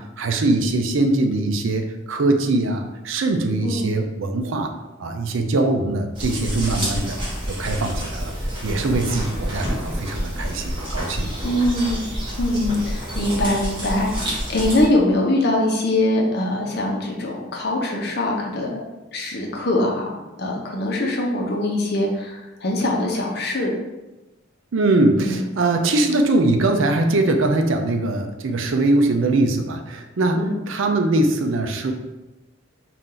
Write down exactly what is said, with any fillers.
还是一些先进的一些科技啊，甚至于一些文化啊、一些交融的这些，就慢慢的都开放起来了，也是为自己国家非常的开心和高兴。嗯嗯，明白明白。哎，那有没有遇到一些呃像这种 culture shock 的时刻啊？呃，可能是生活中一些很小的小事。嗯，呃，其实呢，就以刚才还接着刚才讲那个这个示威游行的例子吧，那嗯他们那次呢是